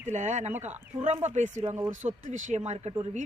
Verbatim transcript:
நமக்கு புறம்பா பேசிடுவாங்க. ஒரு சொத்து விஷயமா இருக்கட்டும், ஒரு